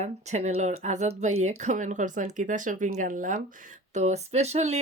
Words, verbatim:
চ্যানেলের আজাদ ভাইয়ে কমেন্ট করছেন কিতা শপিং আনলাম তো স্পেশালি